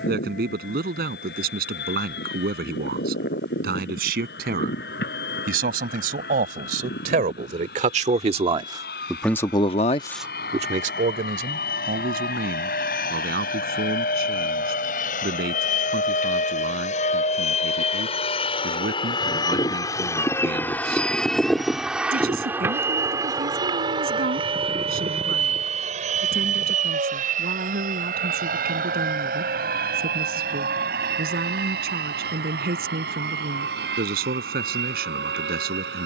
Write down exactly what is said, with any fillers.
There can be but little doubt that this Mister Blank, whoever he was, died of sheer terror. He saw something so awful, so terrible, that it cut short his life. The principle of life, which makes organism always remain, while the outward form changed. The date, twenty-fifth of July, eighteen eighty-eight, is written on the right-hand corner of the Annex. Did you see anything of the professor when he was gone? She inquired. Attend at a Quincy, while I hurry out and see what can be done, Mother, said Missus Wu, resigning her charge and then hastening from the room. There's a sort of fascination about the desolate and